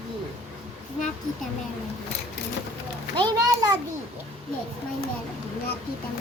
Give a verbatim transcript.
Nakita melody. May melody. Yes, may melody. Nakita melody.